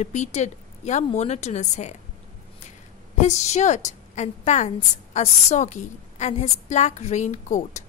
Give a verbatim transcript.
repeated या monotonous है. His shirt and pants are soggy and his black raincoat